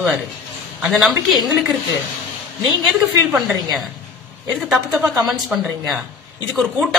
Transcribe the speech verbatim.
அந்த நம்பிக்கை எங்களுக்கு இருக்கு. நீங்க எதுக்கு ஃபீல் பண்றீங்க? எதுக்கு தப்பு தப்பா கமெண்ட்ஸ் பண்றீங்க? இதுக்கு ஒரு கூட்டம்